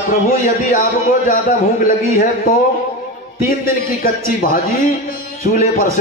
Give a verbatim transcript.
प्रभु यदि आपको ज्यादा भूख लगी है तो तीन दिन की कच्ची भाजी चूल्हे पर से